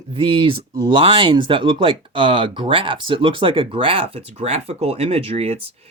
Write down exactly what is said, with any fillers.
these lines that look like uh, graphs. It looks like a graph. It's graphical imagery. It's